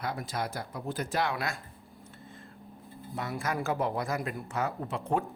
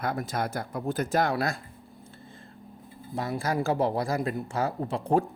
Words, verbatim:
พระบัญชาจากพระพุทธเจ้านะบางท่านก็บอกว่าท่านเป็นพระอุปคุต